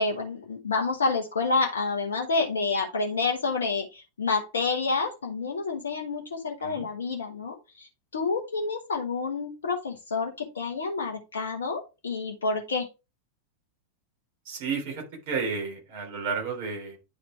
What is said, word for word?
Eh, bueno, vamos a la escuela, además de de aprender sobre materias, también nos enseñan mucho acerca de la vida, ¿no? ¿Tú tienes algún profesor que te haya marcado y por qué? Sí, fíjate que a lo largo de